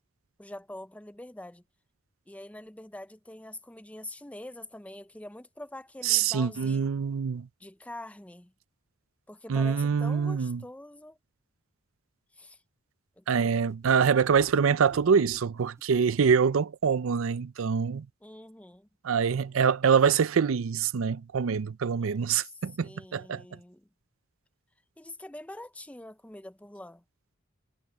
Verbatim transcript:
pro Japão ou pra Liberdade. E aí na Liberdade tem as comidinhas chinesas também. Eu queria muito provar aquele baozi Sim. de carne, porque parece tão Hum. gostoso. Eu É, queria. a Rebeca vai experimentar tudo isso, porque eu não como, né? Então, Uhum. aí ela, ela vai ser feliz, né? Comendo, pelo menos. Sim. E diz que é bem baratinho a comida por lá.